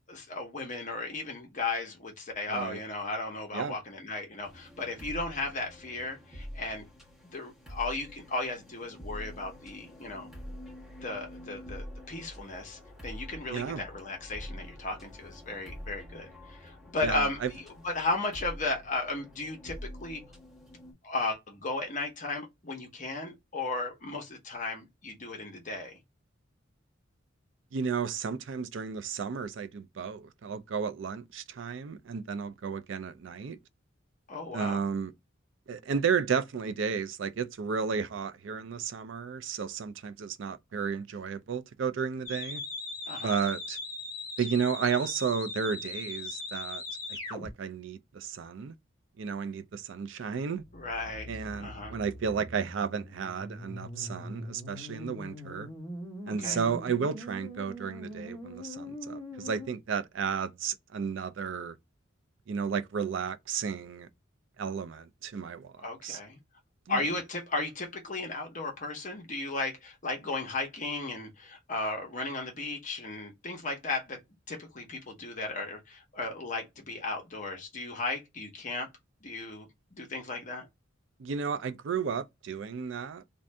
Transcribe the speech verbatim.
s uh, women or even guys would say, "Oh, Mhm. you know, I don't know about Yeah. walking at night," you know? But if you don't have that fear and the all you can all you have to do is worry about the, you know, the the the the peacefulness, then you can really get Yeah. that relaxation that you're talking to. It's very, very good. But, Yeah, um, I've y but how much of the uh, um, do you typically, uh, go at nighttime when you can, or most of the time you do it in the day? You know, sometimes during the summers, I do both. I'll go at lunchtime, and then I'll go again at night. Oh, wow. Um, a and there are definitely days, like, it's really hot here in the summer, so sometimes it's not very enjoyable to go during the day, Uh-huh. but but, you know, I also there are days that I feel like I need the sun, you know, I need the sunshine, Right. and Uh-huh. when I feel like I haven't had enough sun, especially in the winter, and Okay. so I will try and go during the day when the sun's up, 'cause I think that adds another, you know, like, relaxing element to my walks. Okay. Are you a typ are you typically an outdoor person? Do you like like going hiking and, uh, running on the beach and things like that, that typically people do that are, uh, like to be outdoors? Do you hike? Do you camp? Do you do things like that? You know, I grew up doing that,